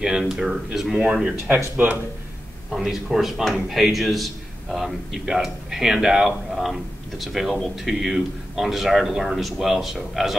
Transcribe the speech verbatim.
Again, there is more in your textbook on these corresponding pages. Um, you've got a handout um, that's available to you on Desire to Learn as well. So as